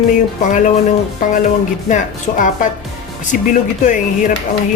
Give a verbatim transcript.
Yung pangalawa ng pangalawang gitna. So apat kasi bilog ito eh. Ang hirap ang hirap